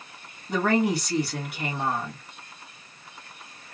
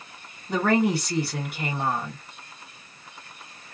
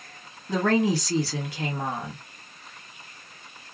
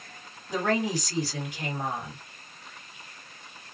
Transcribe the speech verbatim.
The rainy season came on.